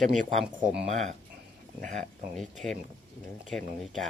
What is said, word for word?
จะมีความคมมากนะฮะตรงนี้เข้มตรงนี้เข้มตรงนี้จาง